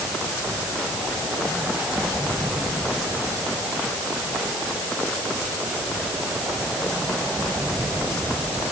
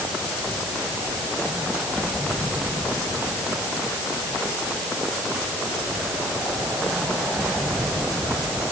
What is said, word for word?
(no speech)